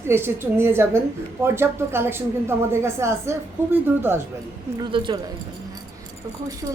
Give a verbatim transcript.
এসে নিয়ে যাবেন। পর্যাপ্ত কালেকশন কিন্তু আমাদের কাছে আছে, খুবই দ্রুত আসবেন, দ্রুত চলে আসবেন। খুব